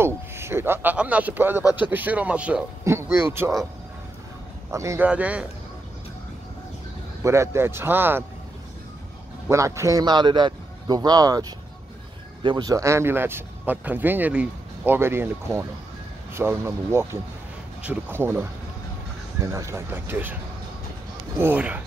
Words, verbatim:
Oh, shit. I, I, I'm not surprised if I took a shit on myself. Real talk. I mean, goddamn. But at that time, when I came out of that garage, there was an ambulance uh, conveniently already in the corner. So I remember walking to the corner, and I was like, like this. Water.